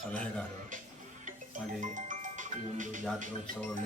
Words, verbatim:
ಸಲಹೆಗಾರರು. ಹಾಗೆ ಈ ಒಂದು ಜಾತ್ರೋತ್ಸವ